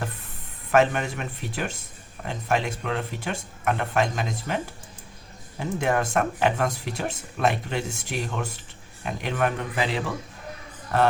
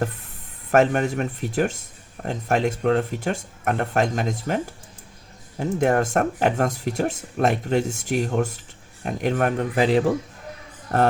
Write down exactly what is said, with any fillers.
the file management features and file explorer features. Under file management, and there are some advanced features like registry, host and environment variable. Uh,